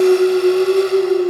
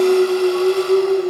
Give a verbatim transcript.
(no speech)